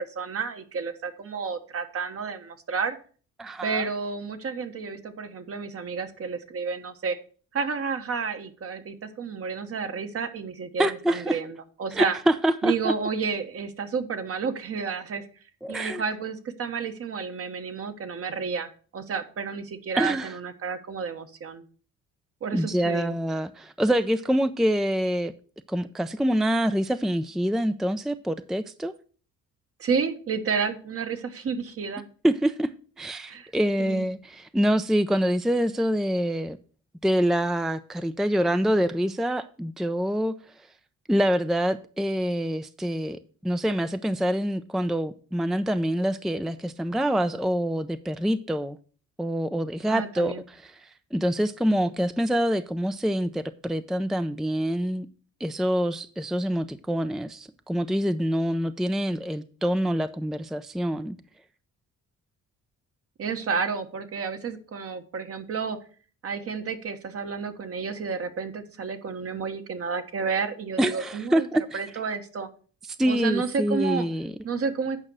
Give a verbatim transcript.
persona y que lo está como tratando de mostrar, Ajá. pero mucha gente, yo he visto, por ejemplo, a mis amigas que le escriben, no sé, ja, ja, ja, ja, y caritas como muriéndose de risa y ni siquiera se están riendo. O sea, digo, oye, está súper mal lo que haces. Y me dijo, ay, pues es que está malísimo el meme, ni modo que no me ría. O sea, pero ni siquiera hacen una cara como de emoción. Por eso te digo. Ya. O sea, que es como que, como casi como una risa fingida, entonces, por texto. Sí, literal, una risa fingida. Sí. Eh, no, sí, cuando dices eso de de la carita llorando de risa, yo, la verdad, eh, este, no sé, me hace pensar en cuando mandan también las que las que están bravas, o de perrito, o o de Ah, gato. también. Entonces, como que has pensado de cómo se interpretan también esos esos emoticones. Como tú dices, no no tienen el tono, la conversación. Es raro, porque a veces, como por ejemplo, hay gente que estás hablando con ellos y de repente te sale con un emoji que nada que ver, y yo digo: "¿Cómo interpreto esto?". O sea, Sí, no sé cómo sí. no sé cómo